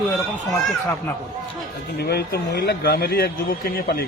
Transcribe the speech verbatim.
এরকম সমাজকে খারাপ না করে। একজন বিবাহিত মহিলা গ্রামেরই এক যুবককে নিয়ে পালিয়ে